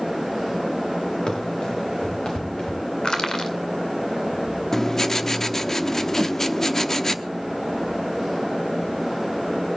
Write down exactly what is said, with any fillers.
(no speech)